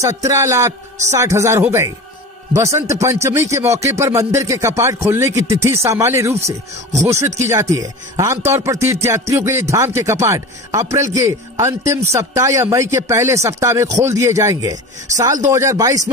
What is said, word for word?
सत्रह लाख साठ हजार हो गए। बसंत पंचमी के मौके पर मंदिर के कपाट खोलने की तिथि सामान्य रूप से घोषित की जाती है। आमतौर पर तीर्थयात्रियों के लिए धाम के कपाट अप्रैल के अंतिम सप्ताह या मई के पहले सप्ताह में खोल दिए जाएंगे। साल दो हजार बाईस में